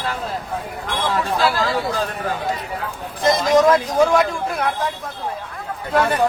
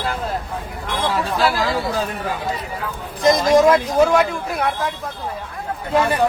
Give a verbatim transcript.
வாங்கக்கூடாதுன்றாங்க. சரி, ஒரு வாட்டி ஒரு வாட்டி விட்டுருங்க, அடுத்த வாட்டி பார்த்துக்கலாம்.